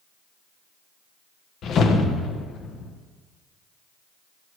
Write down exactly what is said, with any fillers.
(no speech)